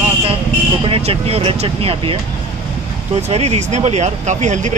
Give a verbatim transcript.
आता है कोकोनट चटनी और रेड चटनी आती है, तो इट्स वेरी रीजनेबल यार, काफ़ी हेल्दी